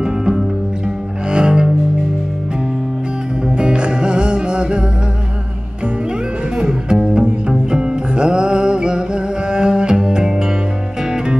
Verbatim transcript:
Havana, Havana.